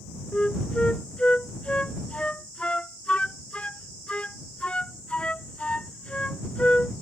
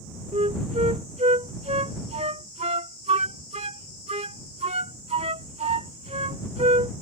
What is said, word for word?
(no speech)